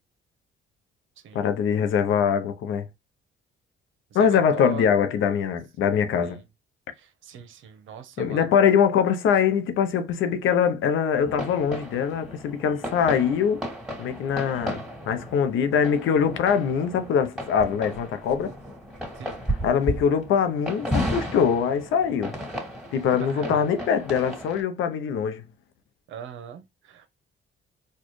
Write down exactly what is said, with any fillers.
Sim. Parada de reservar água, como é? É um reservatório de Reservatório. água aqui da minha, da minha casa. Sim, sim. Nossa, Eu me mano. deparei de uma cobra saindo e, tipo assim, eu percebi que ela, ela, eu tava longe dela, eu percebi que ela saiu, meio que na, na escondida, aí meio que olhou pra mim, sabe quando ela ah, levanta a cobra? Sim. Aí ela meio que olhou pra mim e se assustou, aí saiu. Tipo, ela não tava nem perto dela, ela só olhou pra mim de longe. Aham.